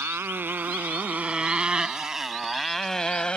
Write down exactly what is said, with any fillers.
(no speech)